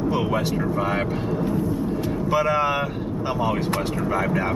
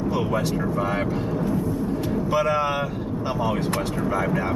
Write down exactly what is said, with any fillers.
A little Western vibe. But uh, I'm always Western vibed out.